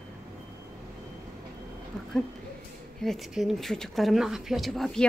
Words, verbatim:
Bakın. Evet benim çocuklarım ne yapıyor acaba? Bir